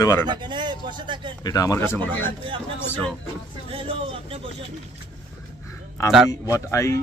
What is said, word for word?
পারে না, এটা আমার কাছে মনে হয়। সো আমি what I